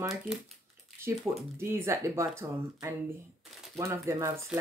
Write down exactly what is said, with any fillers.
market, she put these at the bottom, and one of them have